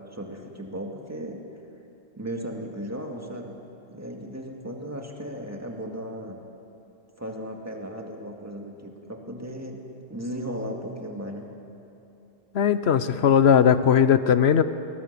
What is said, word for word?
sobre futebol, porque meus amigos jogam, sabe? E aí de vez em quando eu acho que é, é bom dar uma, fazer uma pelada, alguma coisa do tipo, para poder desenrolar um pouquinho mais, né? É, então, você falou da, da corrida também, né?